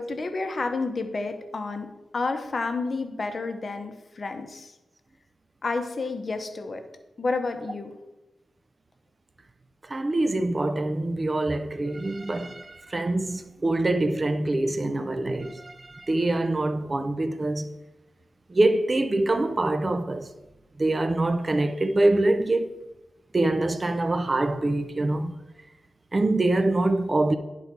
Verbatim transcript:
Today we are having debate on are family better than friends? I say yes to it. What about you? Family is important, we all agree, but friends hold a different place in our lives. They are not born with us, yet they become a part of us. They are not connected by blood, yet they understand our heartbeat, you know, and they are not obligated.